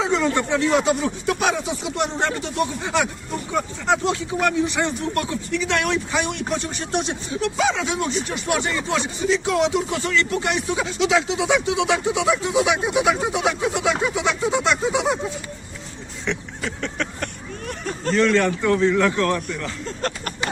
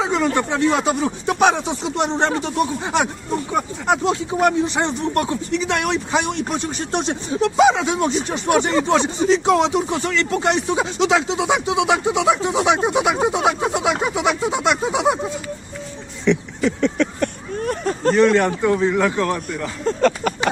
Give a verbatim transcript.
Gorąca prawiła to wróg, to para co skotła rurami do tłoków, a, a tłoki kołami ruszają z dwóch boków i gnają i pchają i pociąg się toczy. No para ten nogi wciąż tworzy i tłoczy i koła turkocą i puka i stuka. No tak to, to tak to, to tak to, to tak to, to tak to, to tak to, to tak to, to tak to, to tak to, to tak to, to tak to. Julian Tuwil, lokomotywa.